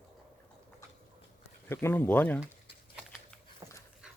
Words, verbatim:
백구는 뭐하냐?